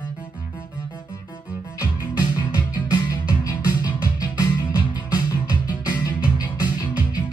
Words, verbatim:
(no speech)